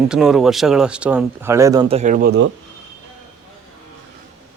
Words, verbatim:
ಎಂಟುನೂರು ವರ್ಷಗಳಷ್ಟು ಅಂತ ಹಳೇದು ಅಂತ ಹೇಳ್ಬೋದು.